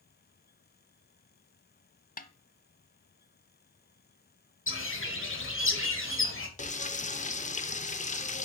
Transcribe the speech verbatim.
(no speech)